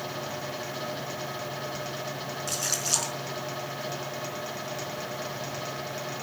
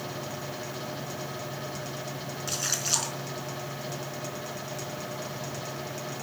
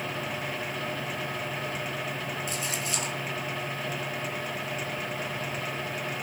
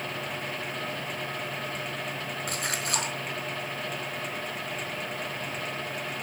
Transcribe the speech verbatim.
(no speech)